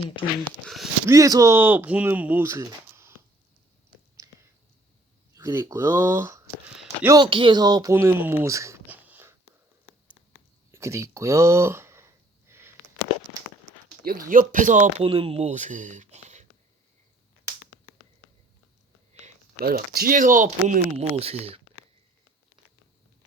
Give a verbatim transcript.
좀 위에서 보는 모습 이렇게 돼 있고요. 여기에서 보는 모습 이렇게 돼 있고요. 여기 옆에서 보는 모습, 마지막 뒤에서 보는 모습